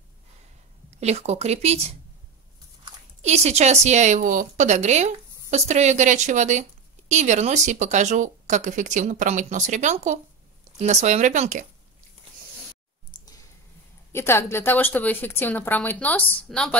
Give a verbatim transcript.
легко крепить. И сейчас я его подогрею под струей горячей воды и вернусь и покажу, как эффективно промыть нос ребенку на своем ребенке. Итак, для того, чтобы эффективно промыть нос, нам